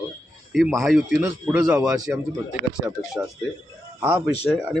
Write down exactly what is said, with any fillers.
ही महायुतीनंच पुढे जावं अशी आमची प्रत्येकाची अपेक्षा असते. हा विषय आणि